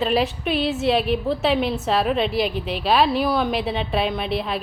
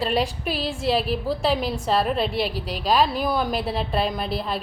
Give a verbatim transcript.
ಇದರಲ್ಲಿ ಎಷ್ಟು ಈಸಿಯಾಗಿ ಬೂತಾಯಿ ಮೀನು ಸಾರು ರೆಡಿಯಾಗಿದೆ. ಈಗ ನೀವು ಒಮ್ಮೆ ಇದನ್ನು ಟ್ರೈ ಮಾಡಿ. ಹಾಗೆ